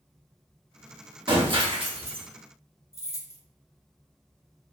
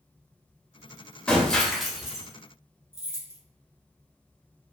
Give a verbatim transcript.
(no speech)